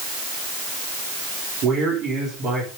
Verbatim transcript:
Where is my